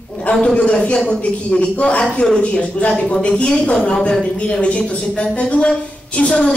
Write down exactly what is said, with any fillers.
Autobiografia Conte Chirico, archeologia, scusate, Conte Chirico, un'opera del millenovecentosettantadue. Ci sono